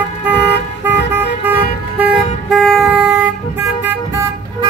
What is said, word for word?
(no speech)